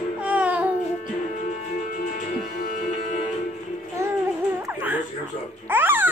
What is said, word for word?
Hands up.